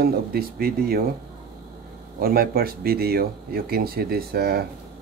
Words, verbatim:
Of this video, on my first video, you can see this uh,